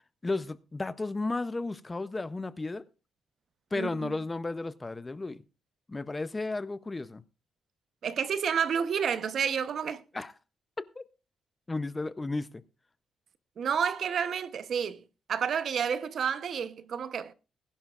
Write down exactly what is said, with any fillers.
los d- datos más rebuscados debajo de una piedra, pero no los Ujú. nombres de los padres de Bluey. Me parece algo curioso. Es que sí se llama Blue Healer, entonces yo como que... Uniste, uniste. No, es que realmente, sí. Aparte de lo que ya había escuchado antes y es como que